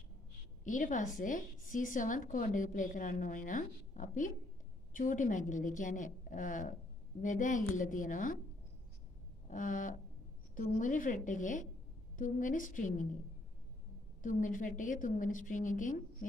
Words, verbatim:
ඊට පස්සේ C seven code එක ප්ලේ කරන්න ඕනේ නම් අපි චූටි මැගිල්ල කියන්නේ වෙද ඇඟිල්ල තියෙනවා තුන්වෙනි ෆ්‍රෙට් එකේ තුන්වෙනි ස්ට්‍රින්ග් එකේ තුන්වෙනි ෆ්‍රෙට් එකේ තුන්වෙනි ස්ට්‍රින්ග් එකෙන්